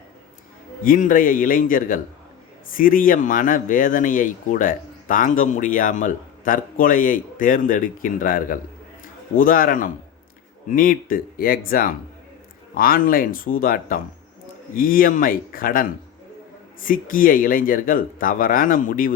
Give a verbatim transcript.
இன்றைய இளைஞர்கள் சிறிய மனவேதனையை கூட தாங்க முடியாமல் தற்கொலையை தேர்ந்தெடுக்கின்றார்கள். உதாரணம், நீட் எக்ஸாம், ஆன்லைன் சூதாட்டம், இஎம்ஐ கடன். சிக்கிய இளைஞர்கள் தவறான முடிவு